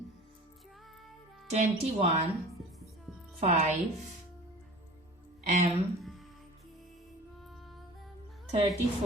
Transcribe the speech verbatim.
twenty-one, five, M, thirty-four.